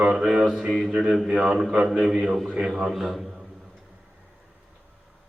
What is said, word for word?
ਕਰ ਰਿਹਾ ਸੀ, ਜਿਹੜੇ ਬਿਆਨ ਕਰਨੇ ਵੀ ਔਖੇ ਹਨ।